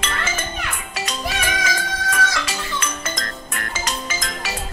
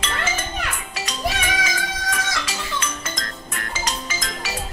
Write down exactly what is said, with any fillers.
(no speech)